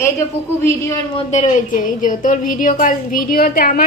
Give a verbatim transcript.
এই যে পুকু ভিডিওর মধ্যে রয়েছে, এই যে তোর ভিডিও কল ভিডিওতে আমার